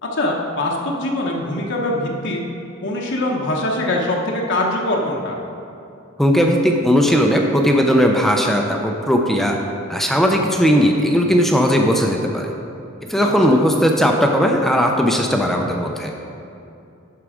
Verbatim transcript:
আচ্ছা, বাস্তব জীবনে ভূমিকা বা ভিত্তিক অনুশীলন ভাষা শেখায় সবথেকে কার্যকর কোনটা? ভূমিকা ভিত্তিক অনুশীলনে প্রতিবেদনের ভাষা, তারপর প্রক্রিয়া আর সামাজিক কিছু ইঙ্গিত এগুলো কিন্তু সহজেই বোঝা যেতে পারে। এতে তখন মুখস্থের চাপটা কমে আর আত্মবিশ্বাসটা বাড়ে আমাদের মধ্যে।